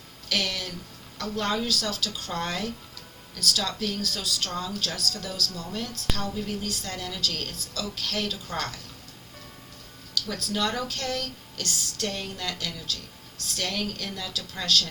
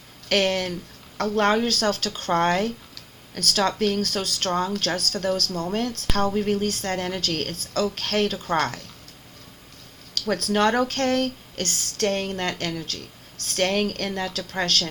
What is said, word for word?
and allow yourself to cry and stop being so strong just for those moments. How we release that energy. It's okay to cry. What's not okay is staying in that energy, staying in that depression.